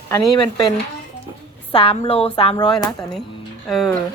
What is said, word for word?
อันนี้มันเป็นสามโลสามร้อยนะตอนนี้เออ